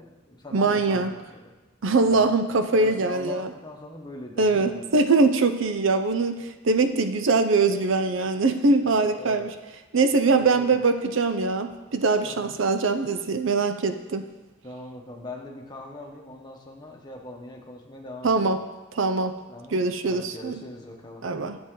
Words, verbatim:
Manyak. Allah'ım kafaya gel Allah ya. dedikten sonra böyle diyor yani. Evet. Çok iyi ya. Bunu demek de güzel bir özgüven yani. Harikaymış. Neyse ben, ben bir bakacağım ya. Bir daha bir şans vereceğim diziye. Merak ettim. Tamam bakalım. Ben de bir kahve alayım. Ondan sonra şey yapalım. Yine konuşmaya devam edelim. Tamam. Tamam. Tamam. Hadi Görüşürüz. görüşürüz bakalım. Bay bay.